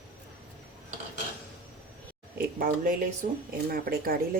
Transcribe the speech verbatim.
એક બાઉલ લઈ લઈશું, એમાં આપણે કાઢી લઈશું